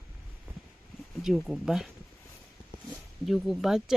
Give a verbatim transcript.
อยู่กูบ้าอยู่กูบ้าใจ